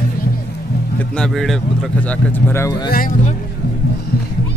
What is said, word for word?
कितना भीड़ है, मतलब खचाखच भरा हुआ है।